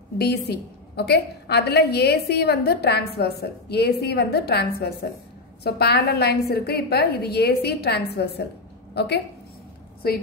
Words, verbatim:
D C. Okay, adula A C வந்து transversal. A C வந்து transversal. So parallel lines இருக்கு. இப்ப இது A C transversal. Okay.